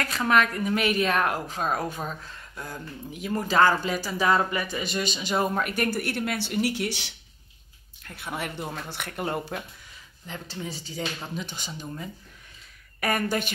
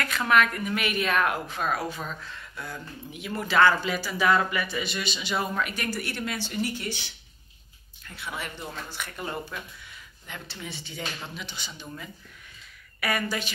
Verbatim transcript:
gemaakt in de media over, over um, je moet daarop letten en daarop letten en zus en zo. Maar ik denk dat ieder mens uniek is. Ik ga nog even door met dat gekke lopen. Dan heb ik tenminste het idee dat ik wat nuttigs aan het doen ben. En dat je